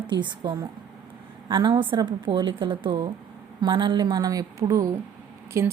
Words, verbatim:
తీసుకోము. అనవసరపు పోలికలతో మనల్ని మనం ఎప్పుడూ కించ